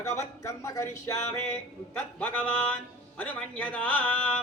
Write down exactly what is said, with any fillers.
भगवत् कर्म करिष्यामि तत् भगवान् अनुमन्यताम्।